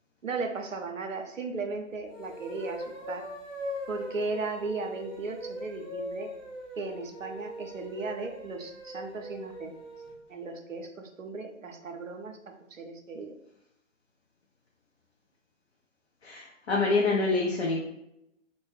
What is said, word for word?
No le pasaba nada, simplemente la quería asustar, porque era día veintiocho de diciembre, que en España es el día de los santos inocentes, en los que es costumbre gastar bromas a tus seres queridos. A Mariana no le hizo ni